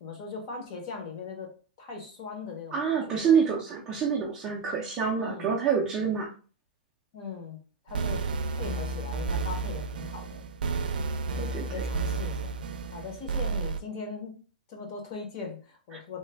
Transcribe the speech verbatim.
怎么说，就番茄酱里面那个太酸的那种感啊，不觉。是那种酸，不是那种酸，可香了，主要嗯它有芝麻。嗯，它就配合起来应该搭配的挺好的，对对对。可以尝试一下。好的，谢谢你今天这么多推荐，我我